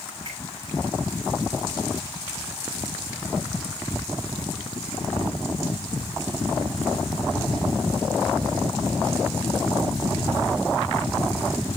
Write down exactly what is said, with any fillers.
(no speech)